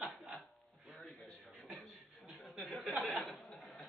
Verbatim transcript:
Where are you guys from?